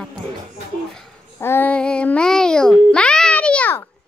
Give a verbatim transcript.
Uh, Mario! Mario!